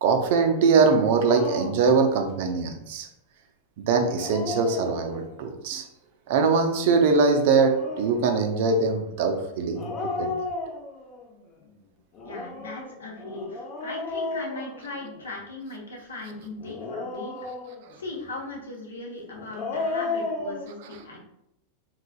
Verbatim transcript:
Coffee and tea are more like enjoyable companions than essential survival tools. And once you realize that, you can enjoy them without feeling dependent. Yeah, that's a relief. I think I might try tracking my caffeine intake for a week. See how much is really about the habit versus the act.